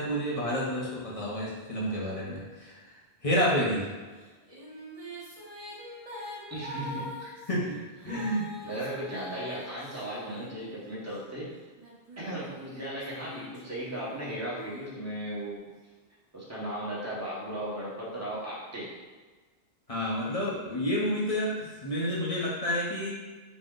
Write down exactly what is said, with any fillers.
मुझे भारतवर्ष को पता होगा इस फिल्म के बारे में, हेरा फेरी। मेरा भी कुछ ज्यादा ही आसान सवाल नहीं थे अपनी तरफ से। कुछ ज्यादा कि हाँ बिल्कुल सही कहा आपने, हेरा फेरी उसमें वो उसका नाम रहता है बाबूराव गणपत राव आपटे। हाँ मतलब ये मूवी तो यार मेरे मुझे लगता है कि